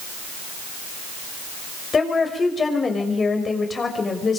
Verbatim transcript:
There were a few gentlemen in here, and they were talking of Mister